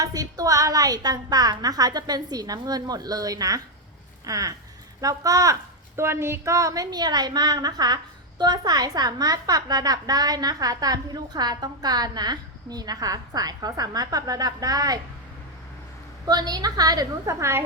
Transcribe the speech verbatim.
ซิปตัวอะไรต่างๆนะคะจะเป็นสีน้ำเงินหมดเลยนะอ่าแล้วก็ตัวนี้ก็ไม่มีอะไรมากนะคะตัวสายสามารถปรับระดับได้นะคะตามที่ลูกค้าต้องการนะนี่นะคะสายเขาสามารถปรับระดับได้ตัวนี้นะคะเดี๋ยวนุ่นสะพาย